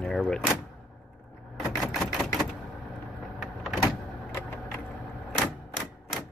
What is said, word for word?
there, but